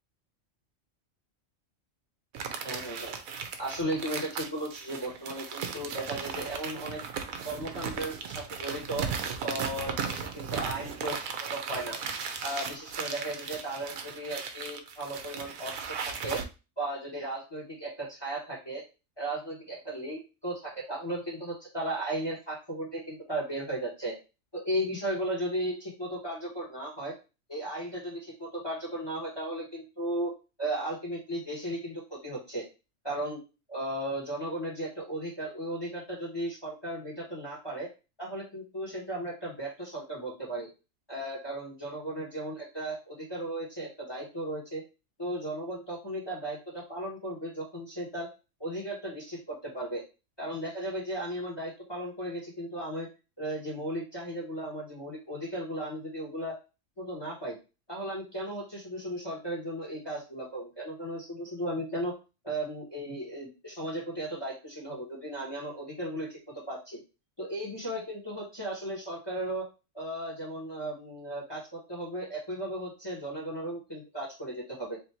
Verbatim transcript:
আসলে তুমি এটা ঠিক বলেছো যে বর্তমানে কিন্তু দেখা যায় যে এমন অনেক কর্মকাণ্ডের সাথে জড়িত কিন্তু আইন প্রয়োগ হয় না। বিশেষ করে দেখা যায় যে তাদের যদি একটি ভালো পরিমাণ অর্থ থাকে বা যদি রাজনৈতিক একটা ছায়া থাকে, রাজনৈতিক একটা লিঙ্ক থাকে, তাহলে কিন্তু হচ্ছে তারা আইনের ফাঁক ফোকর দিয়ে কিন্তু তারা বের হয়ে যাচ্ছে। তো এই বিষয়গুলো যদি ঠিকমতো কার্যকর না হয়, এই আইনটা যদি ঠিকমতো কার্যকর না হয়, তাহলে কিন্তু আলটিমেটলি দেশেরই কিন্তু ক্ষতি হচ্ছে। কারণ আহ জনগণের যে একটা অধিকার, ওই অধিকারটা যদি সরকার মেটাতে না পারে, তাহলে কিন্তু সেটা আমরা একটা ব্যর্থ সরকার বলতে পারি। আহ কারণ জনগণের যেমন একটা অধিকারও রয়েছে, একটা দায়িত্ব রয়েছে। তো জনগণ তখনই তার দায়িত্বটা পালন করবে যখন সে তার অধিকারটা নিশ্চিত করতে পারবে। কারণ দেখা যাবে যে আমি আমার দায়িত্ব পালন করে গেছি, কিন্তু আমি আহ, যে মৌলিক চাহিদাগুলো, আমার যে মৌলিক অধিকারগুলো, আমি যদি ওগুলা মতো না পাই, তাহলে আমি কেন হচ্ছে শুধু শুধু সরকারের জন্য এই কাজগুলা করবো? কেন কেন শুধু শুধু আমি কেন আম, এই এই সমাজের প্রতি এত দায়িত্বশীল হব যদি না আমি আমার অধিকারগুলো ঠিক মতো পাচ্ছি? তো এই বিষয়ে কিন্তু হচ্ছে আসলে সরকারেরও আহ, যেমন আম, আহ, কাজ করতে হবে, একইভাবে হচ্ছে জনগণেরও কিন্তু কাজ করে যেতে হবে।